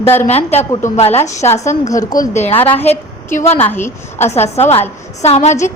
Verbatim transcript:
दरम्यान त्या कुटुंबाला शासन घरकुल देणार आहेत किंवा नाही असा सवाल सामाजिक